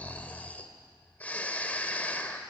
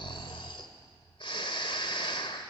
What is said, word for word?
(no speech)